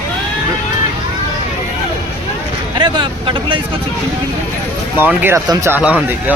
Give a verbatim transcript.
అరే కడుపులో తీసుకొచ్చి బాగుంకి రక్తం చాలా ఉంది.